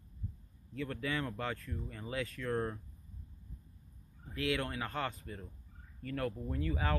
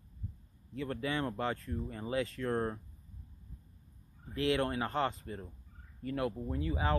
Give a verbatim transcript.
give a damn about you unless you're dead or in the hospital, you know. But when you out